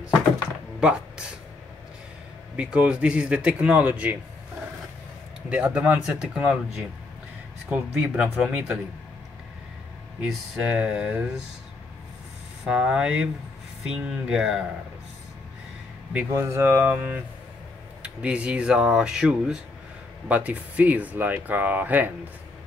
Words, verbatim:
but because this is the technology, the advanced technology, it's called Vibram from Italy. It says five fingers because um, this is a shoes, but it feels like a hand.